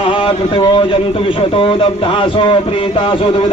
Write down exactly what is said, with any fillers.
कृतवो जन्तु विश्वतो दब्धासो प्रीतासो